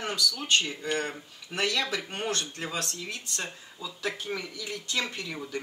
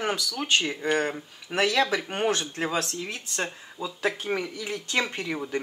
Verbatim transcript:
В данном случае э, ноябрь может для вас явиться вот такими или тем периодом,